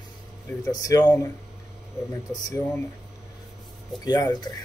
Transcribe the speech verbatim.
lievitazione, fermentazione, pochi altri.